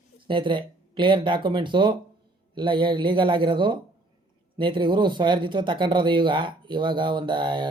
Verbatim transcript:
ಸ್ನೇಹಿತರೆ clear documents ಎಲ್ಲ legal ಆಗಿರೋದು. ಸ್ನೇಹಿತರೆ ಇವರು ಸ್ವಯರ್ಜಿತ ತಗೊಂಡಿರೋದು ಈಗ ಇವಾಗ ಒಂದು